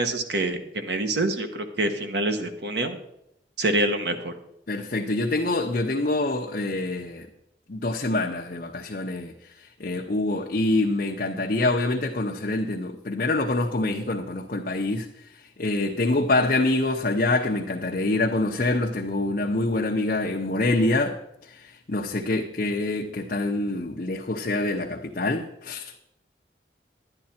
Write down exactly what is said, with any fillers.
esos que, que me dices, yo creo que finales de junio sería lo mejor. Perfecto, yo tengo, yo tengo eh, dos semanas de vacaciones, eh, Hugo, y me encantaría obviamente conocer el... de- no- Primero no conozco México, no conozco el país. Eh, tengo un par de amigos allá que me encantaría ir a conocerlos. Tengo una muy buena amiga en Morelia. No sé qué, qué, qué tan lejos sea de la capital.